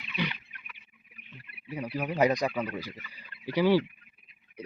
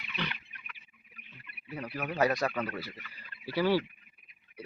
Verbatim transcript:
দেখে নাও কীভাবে ভাইরাসে আক্রান্ত করেছে। একে আমি